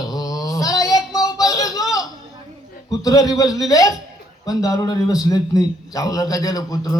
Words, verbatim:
साला एक मग बसलो कुत्र रिवर्सलेले पण दारुडा रिवर्सलेत नाही जाऊ नका त्याला कुत्र